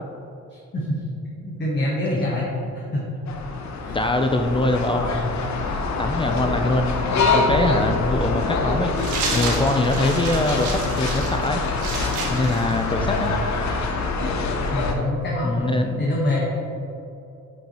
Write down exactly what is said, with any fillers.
kinh nghiệm dữ vậy trời. Trời ơi, tôi từng nuôi được không? Tắm nhà ngon lành luôn. Cái cái hả, nuôi một cách nóng ấy. Nhiều con thì nó thấy cái đồ sắt thì nó sợ ấy. Nên là đồ sắt ấy. Nên thì nó mệt.